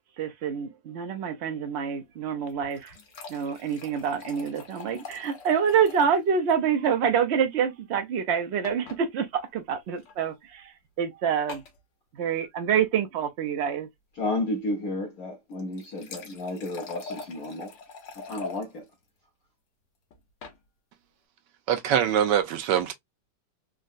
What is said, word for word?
this, and none of my friends in my normal life know anything about any of this. And I'm like, I want to talk to somebody. So if I don't get a chance to talk to you guys, I don't get to talk about this. So it's uh, very, I'm very thankful for you guys. John, did you hear that when he said that neither of us is normal? I kind of like it. I've kind of known that for some time.